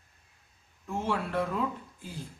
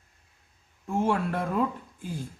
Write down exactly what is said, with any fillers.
to under root E